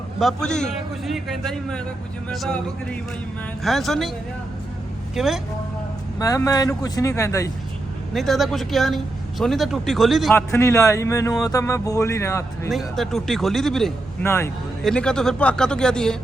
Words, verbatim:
ਬਾਪੂ ਜੀ ਕੁਝ ਨਹੀਂ ਕਹਿੰਦਾ ਜੀ, ਮੈਂ ਤਾਂ ਕੁਝ ਮੈਂ ਤਾਂ ਆਪ ਗਰੀਬ ਆ ਜੀ। ਮੈਂ ਹੈ ਸੋਨੀ ਕਿਵੇਂ? ਮੈਂ ਮੈਂ ਇਹਨੂੰ ਕੁਝ ਨਹੀਂ ਕਹਿੰਦਾ ਜੀ। ਨਹੀਂ ਤਾਂ ਇਹਦਾ ਕੁਝ ਕਿਹਾ ਨਹੀਂ। ਸੋਨੀ ਤਾਂ ਟੁੱਟੀ ਖੋਲੀ ਦੀ, ਹੱਥ ਨਹੀਂ ਲਾਇਆ ਜੀ ਮੈਨੂੰ, ਉਹ ਤਾਂ ਮੈਂ ਬੋਲ ਹੀ ਰਿਹਾ ਹੱਥ ਨਹੀਂ। ਨਹੀਂ ਤਾਂ ਟੁੱਟੀ ਖੋਲੀ ਦੀ ਵੀਰੇ? ਨਾ ਹੀ ਖੋਲੀ। ਇਹਨੇ ਕਾ ਤਾਂ ਫਿਰ ਭਾਕਾ ਤੋਂ ਗਿਆ ਦੀ ਇਹ